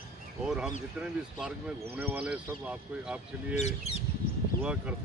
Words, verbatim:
और हम जितने भी इस पार्क में घूमने वाले सब आपको आपके लिए दुआ करते हैं।